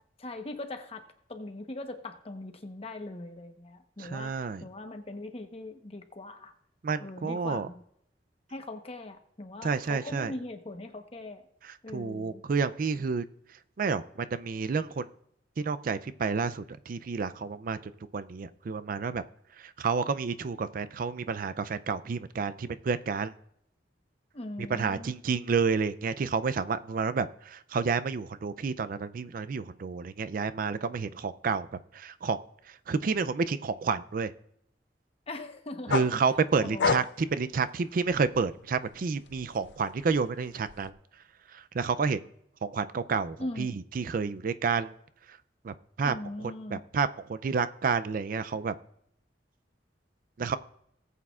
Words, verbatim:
ใช่พี่ก็จะคัดตรงนี้พี่ก็จะตัดตรงนี้ทิ้งได้เลยอะไรเงี้ยหนูใช่ว่าหนูว่ามันเป็นวิธีที่ดีกว่ามันเออก็ดีกว่าให้เขาแก้อะหนูว่าใช่ใช่เขาก็ใช่ ไม่มีเหตุผลให้เขาแก้เอถูอกคืออย่างพี่คือไม่หรอกมันจะมีเรื่องคนที่นอกใจพี่ไปล่าสุดอะที่พี่รักเขามากๆจนทุกวันนี้อะคือประมาณว่าแบบเขาอะก็มีอิชูกับแฟนเขามีปัญหากับแฟนเก่าพี่เหมือนกันที่เป็นเพื่อนกันอืมีปัญหามจริงๆเลยอะไรอย่างเงี้ยที่เขาไม่สามารถประมาณว่าแบบเขาย้ายมาอยู่คอนโดพี่ตอนนั้นตอนพี่ตอนนั้นพี่อยู่คอนโดอะไรเงี้ยย้ายมาแล้วก็มาเห็นของเก่าแบบของคือพี่เป็นคนไม่ทิ้งของขวัญด้วย คือเขาไปเปิดลิ้นชักที่เป็นลิ้นชักที่พี่ไม่เคยเปิดชักแบบพี่มีของขวัญที่ก็โยนไว้ในลิ้นชักนั้นแล้วเขาก็เห็นของขวัญเก่าๆขอืมองพี่ที่เคยอยู่ด้วยกันแบบภาอืพของคนแบบมภาพของคนที่รักกันอะไรเงี้ยเขาแบบแล้วเขา